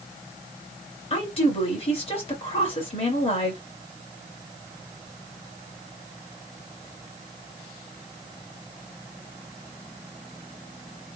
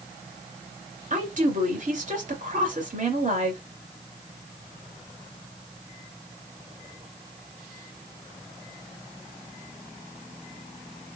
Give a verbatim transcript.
I do believe he's just the crossest man alive.